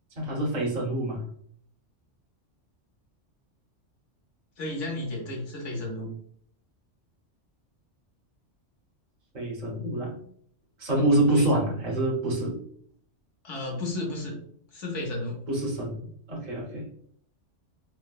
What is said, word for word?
像它是非生物嘛？可以这样理解，对，是非生物。非生物啦，生物是不算的，还是不是？呃，不是，不是，是非生物。不是生物。OK OK。